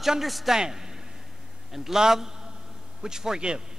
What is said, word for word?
understand, and love which forgives.